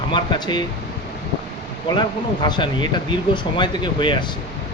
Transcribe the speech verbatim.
আমার কাছে বলার কোনো ভাষা নেই। এটা দীর্ঘ সময় থেকে হয়ে আসছে।